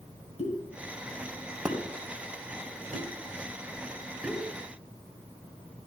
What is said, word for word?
(no speech)